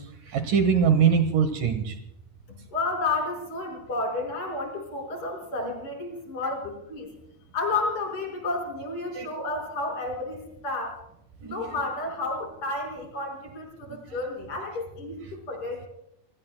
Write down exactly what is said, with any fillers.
achieving a meaningful change. Well, that is so important. I want to focus on celebrating small victories along the way because New Year show us how every step, no matter how tiny, contributes to the journey, and it is easy to forget.